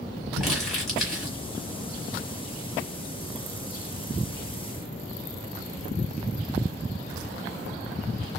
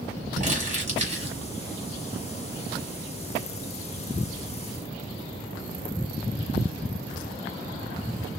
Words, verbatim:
(no speech)